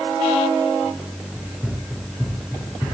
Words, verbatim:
(no speech)